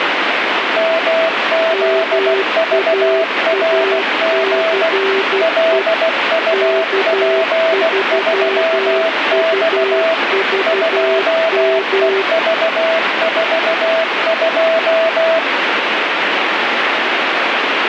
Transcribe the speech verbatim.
(no speech)